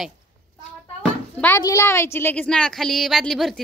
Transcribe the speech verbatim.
बादली लावायची लगेच नळाखाली बादली भरती